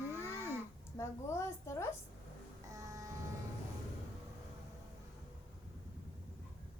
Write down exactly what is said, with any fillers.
Hmm, bagus. Terus?